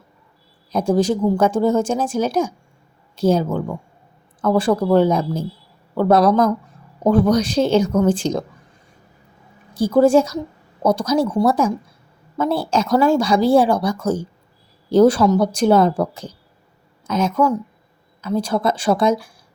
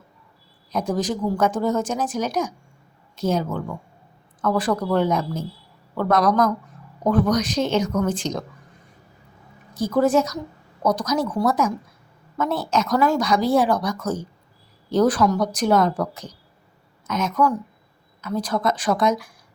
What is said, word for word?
এত বেশি ঘুম কাতুরে হয়েছে না ছেলেটা, কী আর বলবো। অবশ্য ওকে বলে লাভ নেই, ওর বাবা মাও ওর বয়সে এরকমই ছিল। কি করে যে এখন অতখানি ঘুমাতাম, মানে এখন আমি ভাবি আর অবাক হই, এও সম্ভব ছিল আমার পক্ষে। আর এখন আমি সকাল সকাল